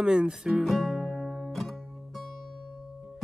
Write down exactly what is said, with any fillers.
coming through.